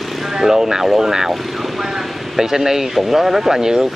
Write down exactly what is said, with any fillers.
lô nào lô nào. Thì sinh y cũng có rất là nhiều